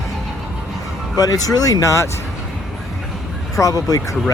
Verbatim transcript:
but it's really not probably correct.